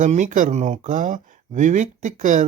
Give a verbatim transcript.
समीकरणों का विविक्तीकरण